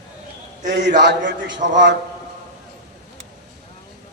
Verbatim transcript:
এই রাজনৈতিক সভার